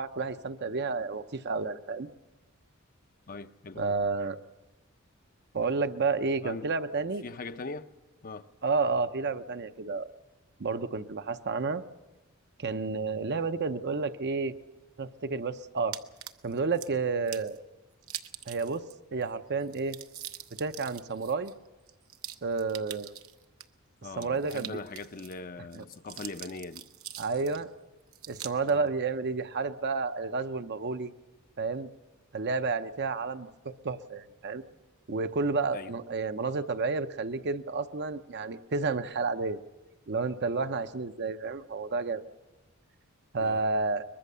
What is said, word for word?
كل واحد يستمتع بيها لطيف قوي يعني فاهم. طيب حلو. ف- بقول لك بقى ايه، كان في لعبة تاني. في حاجة تانية؟ اه. اه اه في لعبة تانية كده برضو كنت بحثت عنها. كان اللعبة دي كانت بتقول لك ايه، عشان افتكر بس اه كانت بتقول لك آه هي بص هي حرفيا ايه، بتحكي عن ساموراي. آه اه الساموراي ده كان بحب انا بي... الحاجات ال- الثقافة اليابانية دي. ايوه. الساموراي ده بقى اه. بيعمل ايه، بيحارب بقى الغزو المغولي فاهم. فاللعبة يعني فيها عالم مفتوح تحفة يعني فاهم. وكل بقى ايوه. من- آه، مناظر طبيعية بتخليك انت اصلا يعني تزهق من الحياة العادية. لو انت اللي هو احنا عايشين ازاي فاهم، هو ده جامد. اه.